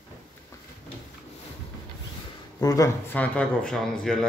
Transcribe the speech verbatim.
Burada sanitar qovşağımız yerləşir.